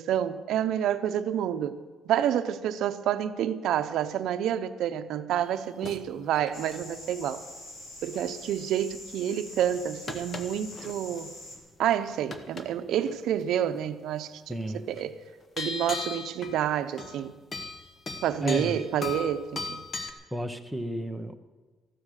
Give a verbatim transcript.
ação é a melhor coisa do mundo. Várias outras pessoas podem tentar, sei lá, se a Maria Bethânia cantar, vai ser bonito? Vai, mas não vai ser igual. Porque eu acho que o jeito que ele canta, assim, é muito... Ah, eu não sei. É, é, ele que escreveu, né? Então, acho que tipo, você tem, ele mostra uma intimidade, assim, com, as é. let, com a letra, enfim. Eu acho que